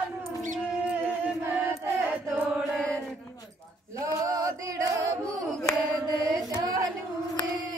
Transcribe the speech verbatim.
तोड़ लो दिड़ मुगे दे चालू